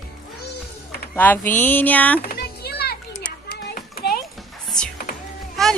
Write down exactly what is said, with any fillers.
Lavínia.